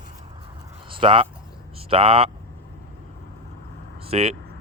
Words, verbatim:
Stop. Stop. Sit.